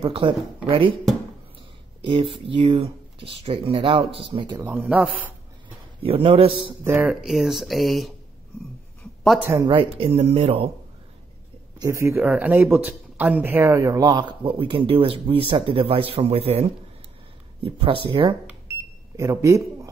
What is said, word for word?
clip ready. If you just straighten it out, just make it long enough, you'll notice there is a button right in the middle. If you are unable to unpair your lock, what we can do is reset the device from within. You press it here, it'll beep.